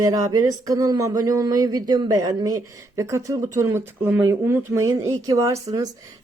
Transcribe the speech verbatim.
Beraberiz. Kanalıma abone olmayı, videomu beğenmeyi ve katıl butonumu tıklamayı unutmayın. İyi ki varsınız.